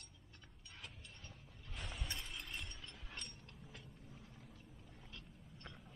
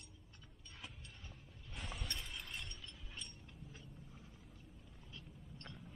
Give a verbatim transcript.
(no speech)